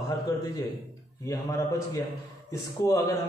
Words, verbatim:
बाहर कर दीजिए, ये हमारा बच गया। इसको अगर हम